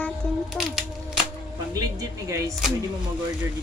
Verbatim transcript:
Natin to. Pang legit ni guys, pwede mo mag-order dito.